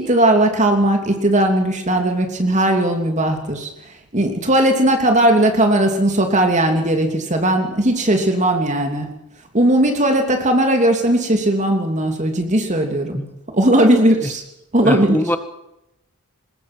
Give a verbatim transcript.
İktidarda kalmak, iktidarını güçlendirmek için her yol mübahtır. Tuvaletine kadar bile kamerasını sokar yani gerekirse. Ben hiç şaşırmam yani. Umumi tuvalette kamera görsem hiç şaşırmam bundan sonra. Ciddi söylüyorum. Olabilir. Olabilir.